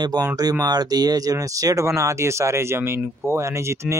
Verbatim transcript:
boundary मार दी है, जिन्होंने सेट बना दिए सारे जमीन को, यानी जितने